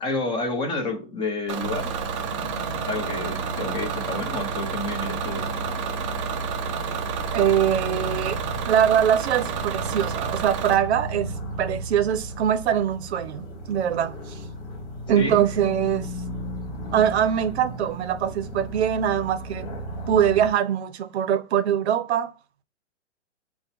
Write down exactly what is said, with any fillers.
Algo, algo bueno de, de lugar. Algo que tengo que ir, está bueno, o estoy muy bien en el estudio. Eh, la verdad, la ciudad es preciosa. O sea, Praga es precioso, es como estar en un sueño, de verdad. ¿Sí? Entonces, a, a mí me encantó, me la pasé súper bien, además que pude viajar mucho por, por Europa.